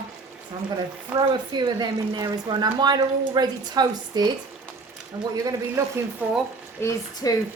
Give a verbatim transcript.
So I'm going to throw a few of them in there as well. Now mine are already toasted, and what you're going to be looking for is to